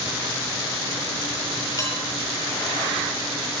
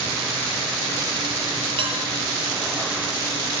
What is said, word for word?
(no speech)